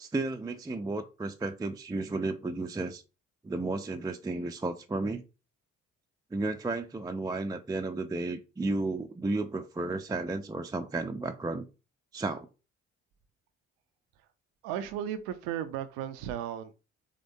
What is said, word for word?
Still, mixing both perspectives usually produces the most interesting results for me. When you're trying to unwind at the end of the day, you do you prefer silence or some kind of background sound? I usually prefer background sound